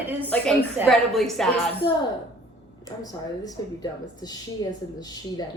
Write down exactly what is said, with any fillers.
It is like so incredibly sad. sad. It's the, I'm sorry, this may be dumb. It's the she as in the she that